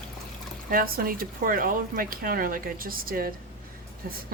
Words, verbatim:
I also need to pour it all over my counter like I just did.